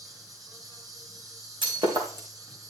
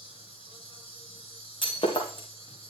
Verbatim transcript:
(no speech)